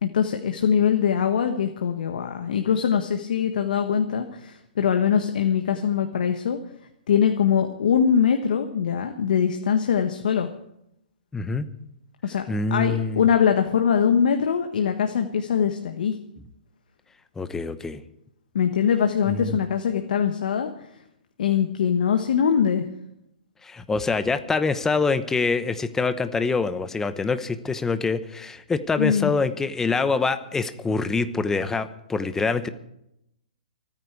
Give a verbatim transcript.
Entonces es un nivel de agua que es como que, guau. Incluso no sé si te has dado cuenta, pero al menos en mi casa en Valparaíso, tiene como un metro ya de distancia del suelo. Ujú. O sea, hay una Mm, plataforma de un metro y la casa empieza desde ahí. ok, ok. ¿Me entiendes? Básicamente es una Mm. casa que está pensada en que no se inunde. O sea, ya está pensado en que el sistema alcantarillado, bueno, básicamente no existe, sino que está pensado Mm, en que el agua va a escurrir por debajo, por literalmente